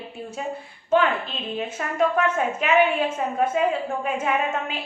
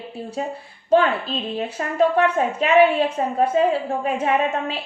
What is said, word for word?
Active છે, પણ એ reaction તો કરશે જ. ક્યારે રિએક્શન કરશે? તો કે જ્યારે તમે